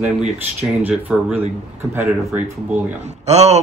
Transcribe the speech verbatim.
Then we exchange it for a really competitive rate for bullion. Oh.